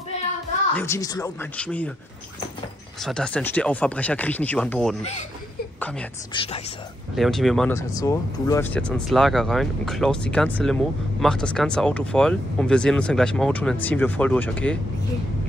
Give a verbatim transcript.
Leonie, nicht so laut, mein Schmier. Was war das denn? Steh auf, Verbrecher, kriech nicht über den Boden. Komm jetzt, Scheiße. Leonie, wir machen das jetzt so. Du läufst jetzt ins Lager rein und klaust die ganze Limo, mach das ganze Auto voll und wir sehen uns dann gleich im Auto und dann ziehen wir voll durch, okay? Okay.